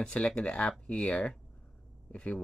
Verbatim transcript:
Select the app here if you